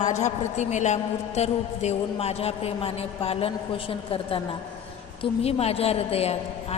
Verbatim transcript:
माझ्या प्रतिमेला मूर्तरूप देऊन माझ्या प्रेमाने पालन पोषण करताना तुम्ही माझ्या हृदयात